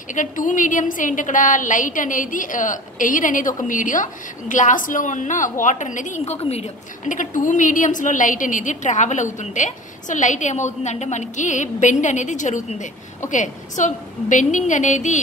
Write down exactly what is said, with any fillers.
ఇక్కడ two mediums ఏంటి, ఇక్కడ లైట్ అనేది ఎయిర్ అనేది ఒక మీడియం, గ్లాస్లో ఉన్న వాటర్ అనేది ఇంకొక మీడియం. అంటే ఇక్కడ టూ మీడియంస్లో లైట్ అనేది ట్రావెల్ అవుతుంటే సో లైట్ ఏమవుతుందంటే మనకి బెండ్ అనేది జరుగుతుంది. ఓకే, సో బెండింగ్ అనేది